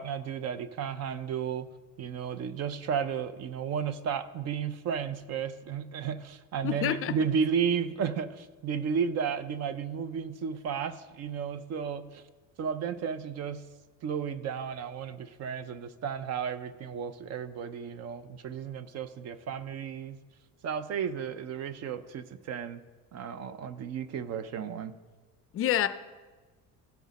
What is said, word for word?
do that they can't handle. You know, they just try to, you know, want to start being friends first, and then they believe they believe that they might be moving too fast. You know, so some of them tend to just slow it down and want to be friends, understand how everything works with everybody. You know, introducing themselves to their families. So I'll say it's a it's a ratio of two to ten uh, on on the U K version one. Yeah.